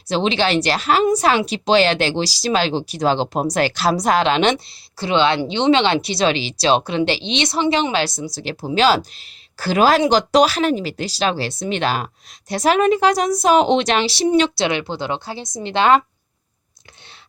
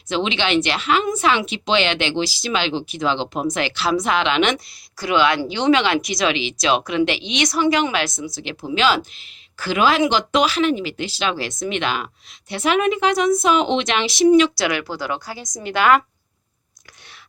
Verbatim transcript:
그래서 우리가 이제 항상 기뻐해야 되고 쉬지 말고 기도하고 범사에 감사하라는 그러한 유명한 기절이 있죠. 그런데 이 성경 말씀 속에 보면 그러한 것도 하나님의 뜻이라고 했습니다. 데살로니가전서 오 장 십육 절을 보도록 하겠습니다.